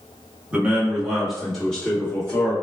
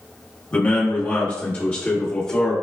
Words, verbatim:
The man relapsed into a state of lethargy.